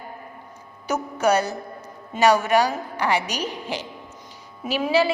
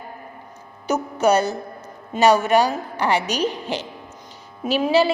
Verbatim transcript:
तुक्कल, नवरंग आदि है। निम्नलिखित